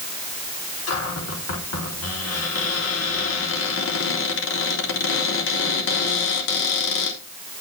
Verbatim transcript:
(no speech)